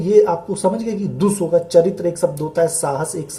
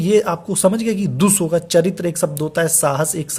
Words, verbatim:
ये आपको समझ गए कि दुस होगा, चरित्र एक शब्द होता है, साहस एक